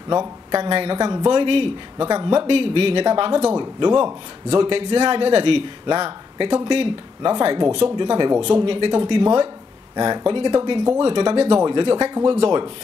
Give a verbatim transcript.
nó càng ngày nó càng vơi đi, nó càng mất đi vì người ta bán mất rồi, đúng không? Rồi cái thứ hai nữa là gì? Là cái thông tin nó phải bổ sung, chúng ta phải bổ sung những cái thông tin mới. À, có những cái thông tin cũ rồi chúng ta biết rồi, giới thiệu khách không ưng rồi